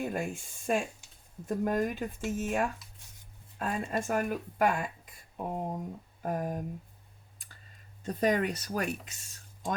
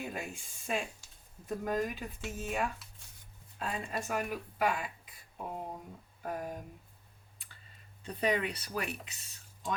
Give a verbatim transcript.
really set the mood of the year, and as I look back on um, the various weeks,